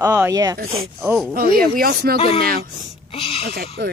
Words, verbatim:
Oh, yeah. Okay. Oh. Oh, yeah, we all smell good now. Okay. Okay.